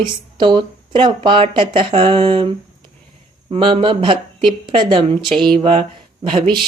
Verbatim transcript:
स्तोत्रपाठतः मम भक्तिप्रदं चैव भविष्यति